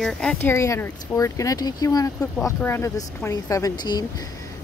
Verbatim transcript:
Here at Terry Hendricks Ford, gonna take you on a quick walk around of this twenty seventeen